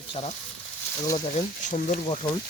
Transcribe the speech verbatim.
চারা। এগুলো দেখেন সুন্দর গঠন।